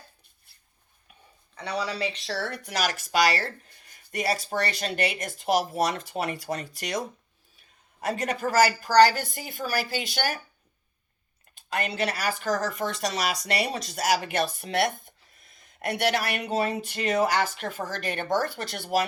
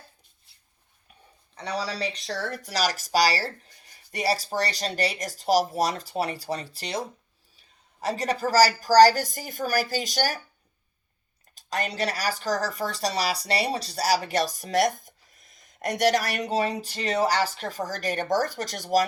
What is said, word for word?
And I want to make sure it's not expired. The expiration date is twelve one of twenty twenty-two. I'm going to provide privacy for my patient. I am going to ask her her first and last name, which is Abigail Smith. And then I am going to ask her for her date of birth, which is one